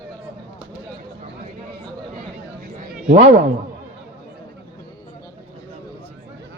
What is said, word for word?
वाह वाह वाह